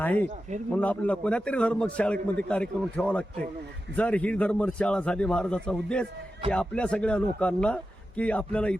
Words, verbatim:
नाही म्हणून आपल्याला कोणत्यातरी धर्मशाळेमध्ये कार्यक्रम ठेवावा लागते. जर ही धर्मशाळा झाली महाराजाचा उद्देश की आपल्या सगळ्या लोकांना की आपल्याला